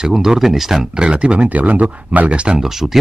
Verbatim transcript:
Segundo orden, están, relativamente hablando, malgastando su tiempo